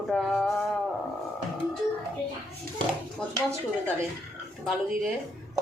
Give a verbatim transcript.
ওটা মচমচ করবে তাহলে ভালো জিরে